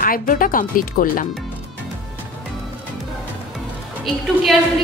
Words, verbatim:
আইব্রোটা complete করলাম। একটু carefully